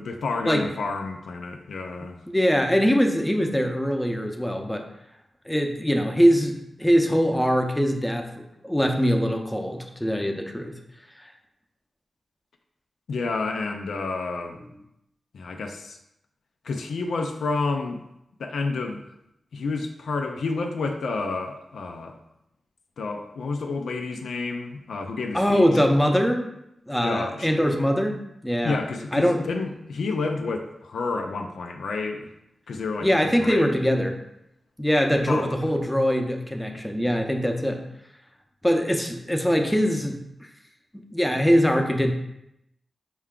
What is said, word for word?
The far like, down farm planet, yeah. Yeah, and he was he was there earlier as well, but it you know his his whole arc, his death left me a little cold, to tell you the truth. Yeah, and uh, yeah, I guess because he was from the end of he was part of he lived with the uh, the what was the old lady's name uh, who gave the oh speech? the mother uh, yeah. Andor's mother. Yeah, yeah, because I don't. Didn't he lived with her at one point, right? Because they were like. Yeah, I think they were together. Yeah, the dro- the whole droid connection. Yeah, I think that's it. But it's it's like his, yeah, his arc did